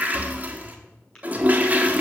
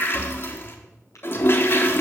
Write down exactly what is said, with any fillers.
(no speech)